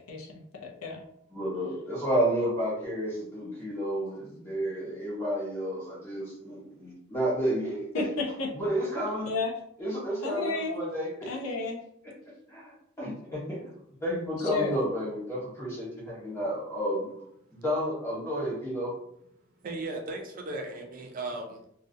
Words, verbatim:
Patient, but yeah. Look, that's what I love about Carrie and Duke and Derek and everybody else. I just mm-mm, not there yet. But it's coming. Yeah. It's it's I hear coming you. one day. I hear you. Thank you for coming Sure. up, baby. Definitely appreciate you hanging out. Um, Donald, oh, go ahead, Kilo. Hey, yeah, thanks for that, Amy. Um,